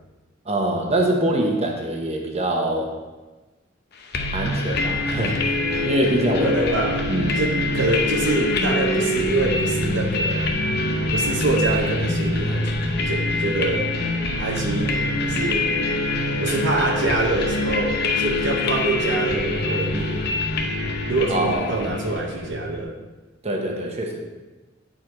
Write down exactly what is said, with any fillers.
呃，但是玻璃感觉也比较安全嘛，因为毕竟我的话，嗯，就可能就是大概不是因为不是那个不是塑胶的那个所以就觉得埃及是不是怕它加热的时候是比较不方便加热，如果从冷冻拿出来去加热。对对对，确实。